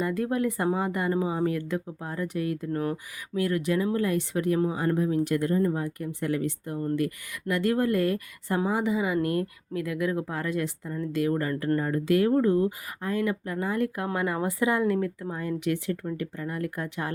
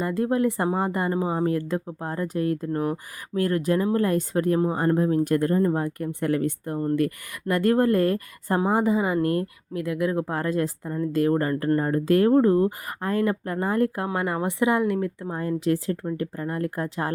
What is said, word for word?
నదివలె సమాధానము ఆమె యొద్దకు పారజేయుదును, మీరు జనముల ఐశ్వర్యము అనుభవించెదరు అని వాక్యం సెలవిస్తూ ఉంది. నదివలె సమాధానాన్ని మీ దగ్గరకు పారజేస్తానని దేవుడు అంటున్నాడు. దేవుడు ఆయన ప్రణాళిక, మన అవసరాల నిమిత్తం ఆయన చేసేటువంటి ప్రణాళిక చాలా